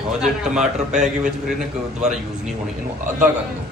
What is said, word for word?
ਉਹ ਜੇ ਟਮਾਟਰ ਪੈ ਗਏ ਵਿੱਚ ਫਿਰ ਇਹਨੇ ਦੁਬਾਰਾ ਯੂਜ਼ ਨਹੀਂ ਹੋਣੀ, ਇਹਨੂੰ ਅੱਧਾ ਕਰ ਲਓ।